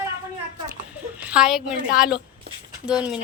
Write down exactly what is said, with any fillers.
हा एक मिनिट आलो दोन मिनिट